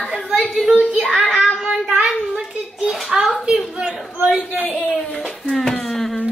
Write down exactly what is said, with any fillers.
Wajnuji aan amandan, moet die ook die worden.